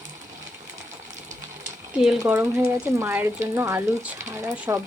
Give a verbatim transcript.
তেল গরম হয়ে গেছে, মায়ের জন্য আলু ছাড়া সব